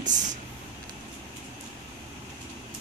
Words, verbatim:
It's